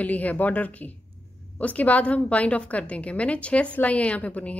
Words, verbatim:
मिली है बॉर्डर की, उसके बाद हम बाइंड ऑफ कर देंगे। मैंने छह सिलाइयाँ यहाँ पे बुनी है।